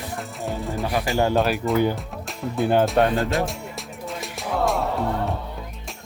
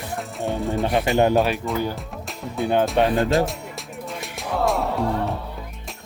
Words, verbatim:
Uh, may nakakilala kay Kuya. Binata na daw. Hmm.